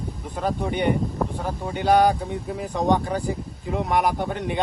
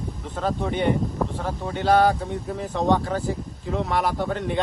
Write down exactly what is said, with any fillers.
दुसरा तोडी आहे. दुसरा तोडीला कमीत कमी सव्वा अकराशे किलो माल आतापर्यंत निघाला.